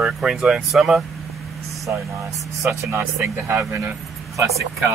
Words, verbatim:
For a Queensland summer. So nice. Such a nice thing to have in a classic car.